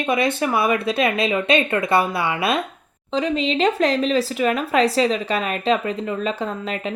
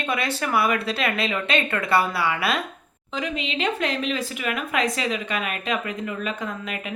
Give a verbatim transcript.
കുറേശ്ശെ മാവ് എടുത്തിട്ട് എണ്ണയിലോട്ട് ഇട്ട് കൊടുക്കാവുന്നതാണ്. ഒരു മീഡിയം ഫ്ലെയിമിൽ വെച്ചിട്ട് വേണം ഫ്രൈ ചെയ്തെടുക്കാനായിട്ട്. അപ്പോൾ ഇതിൻ്റെ ഉള്ളൊക്കെ നന്നായിട്ട്